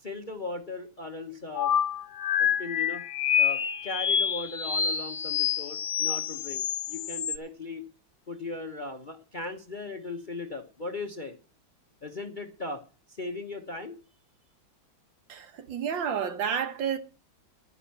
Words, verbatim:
sail the water, or else uh, up in you know uh, carry the water all along from the store in order to drink. You can directly put your uh, wa- cans there, it will fill it up. What do you say? Isn't it uh, saving your time? Yeah, that.